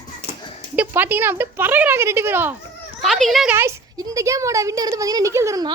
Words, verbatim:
அப்படியே பார்த்தீங்கன்னா அப்படியே பறகுறாங்க ரெண்டு பேரும். பார்த்தீங்கன்னா காய்ஸ் இந்த கேமோட வின்னர் வந்து பார்த்தீங்கன்னா நிக்கில் தருண்.